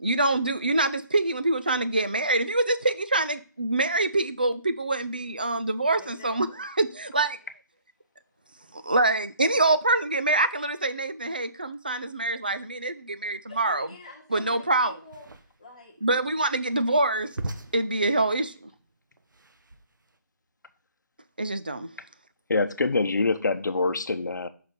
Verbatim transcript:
You don't do, you're not just picky when people are trying to get married. If you were just picky trying to marry people, people wouldn't be um, divorcing so much. like, like any old person get married. I can literally say, Nathan, hey, come sign this marriage license. Me and Nathan get married tomorrow, yeah, but no problem. Like, but if we want to get divorced, it'd be a whole issue. It's just dumb. Yeah, it's good that Judith got divorced and uh,